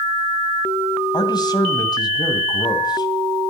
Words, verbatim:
Our discernment is very gross.